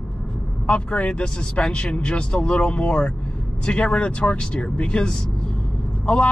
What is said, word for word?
upgrade the suspension just a little more to get rid of torque steer, because a lot